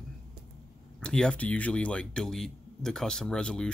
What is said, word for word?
you have to usually like delete the custom resolution